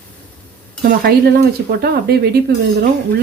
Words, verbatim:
நம்ம ஹைலலாம் வச்சு போட்டால் அப்படியே வெடிப்பு விழுந்துடும். உள்ள